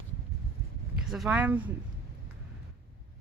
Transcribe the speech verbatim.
Because if I'm